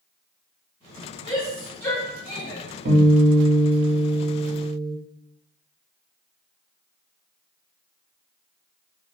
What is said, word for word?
(no speech)